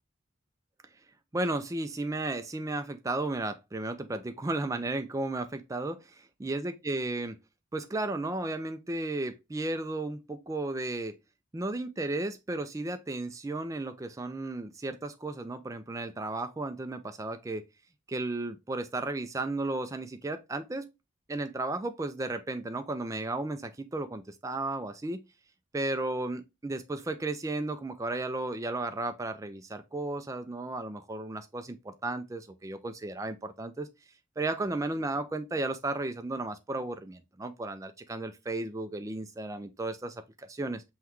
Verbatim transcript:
Bueno, sí, sí me sí me ha afectado. Mira, primero te platico la manera en cómo me ha afectado, y es de que, pues claro, ¿no? Obviamente pierdo un poco de, no de interés, pero sí de atención en lo que son ciertas cosas, ¿no? Por ejemplo, en el trabajo antes me pasaba que que el por estar revisándolo, o sea, ni siquiera antes en el trabajo, pues de repente, ¿no? Cuando me llegaba un mensajito lo contestaba o así, pero después fue creciendo, como que ahora ya lo ya lo agarraba para revisar cosas, ¿no? A lo mejor unas cosas importantes o que yo consideraba importantes, pero ya cuando menos me daba cuenta ya lo estaba revisando nomás por aburrimiento, ¿no? Por andar checando el Facebook, el Instagram y todas estas aplicaciones.